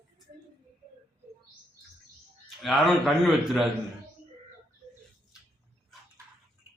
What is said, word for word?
யாரும் கண்ணு வச்சிடாதீங்க.